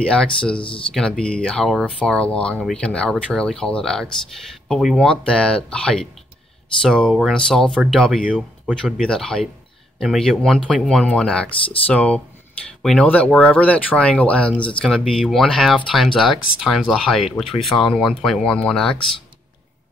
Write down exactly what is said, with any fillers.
the x is going to be however far along, and we can arbitrarily call that x, but we want that height. So we're going to solve for w, which would be that height, and we get one point one one x. So we know that wherever that triangle ends, it's going to be one half times x times the height, which we found one point one one x.